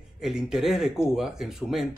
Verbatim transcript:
El interés de Cuba en su mente